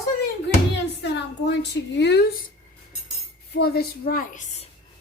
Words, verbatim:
Those are the ingredients that I'm going to use for this rice.